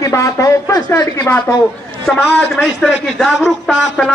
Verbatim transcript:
की बात हो, प्रेसिडेंट की बात हो, समाज में इस तरह की जागरूकता